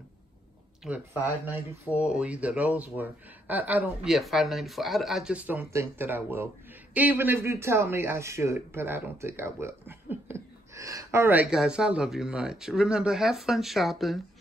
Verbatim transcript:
What, five ninety-four, or either those were. I, I don't, yeah, five ninety-four. I, I just don't think that I will. Even if you tell me I should, but I don't think I will. All right, guys, I love you much. Remember, have fun shopping.